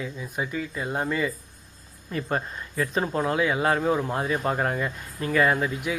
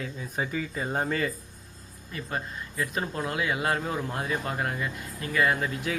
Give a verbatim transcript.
என் certificate எல்லாமே இப்போ எடுத்துன்னு போனாலும் எல்லாருமே ஒரு மாதிரியாக பார்க்குறாங்க. நீங்கள் அந்த விஜய்